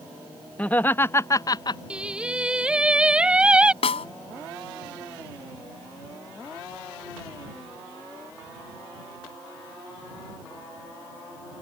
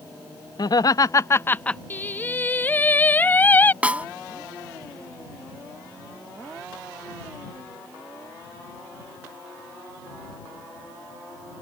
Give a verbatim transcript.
(no speech)